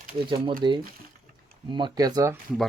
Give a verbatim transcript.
याच्यामध्ये मक्याचा